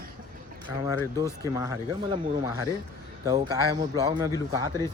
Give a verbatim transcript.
हमारे दोस्त के माँ हारेगा मतलब मोरो माँ हारे तो वो का है मोर ब्लॉग में अभी लुकात रही